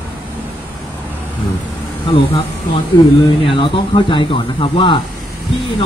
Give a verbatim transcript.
ฮัลโหลครับก่อนอื่นเลยเนี่ยเราต้องเข้าใจก่อนนะครับว่าที่